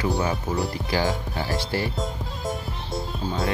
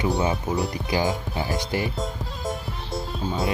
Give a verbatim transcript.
dua puluh tiga H S T kemarin